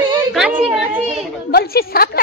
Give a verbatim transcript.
কাছে কাছে বলছি সাতটা